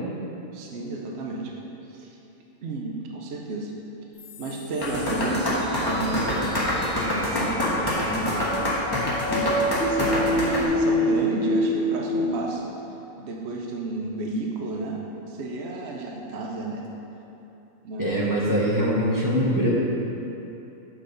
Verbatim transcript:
Sim, exatamente. Hum, com certeza. Mas tem grande, acho que o próximo passo, depois de um veículo, né? Seria já a casa, né? Na É, mas verdade. aí realmente é um grande